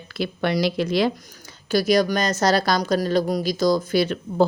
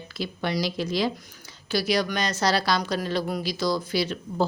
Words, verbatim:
के पढ़ने के लिए, क्योंकि अब मैं सारा काम करने लगूँगी तो फिर बहुत